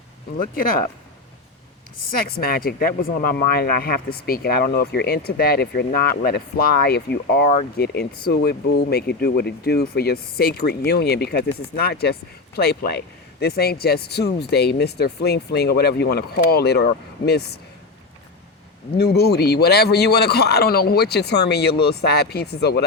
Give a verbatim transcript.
Look it up. Sex magic. That was on my mind and I have to speak it. I don't know if you're into that. If you're not, let it fly. If you are, get into it, boo. Make it do what it do for your sacred union, because this is not just play play. This ain't just Tuesday, Mister Fling Fling, or whatever you want to call it, or Miss New Booty, whatever you want to call it. I don't know what you're terming your little side pieces or whatever.